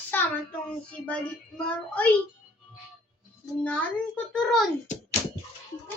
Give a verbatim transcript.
Sama tong si Balikmar. Ay! Bunanan ko to ron.